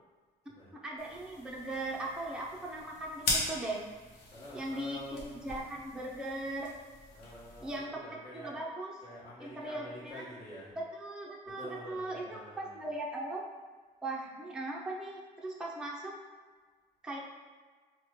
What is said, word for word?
Ada ini burger apa ya? Aku pernah makan di situ deh. Yang di kiri jalan burger, yang tempatnya juga bagus, Kayak Amerika interiornya. Amerika gitu ya. Betul, betul, Betul betul betul. betul. Itu aku pas ngeliat aku, wah ini apa nih? Terus pas masuk kayak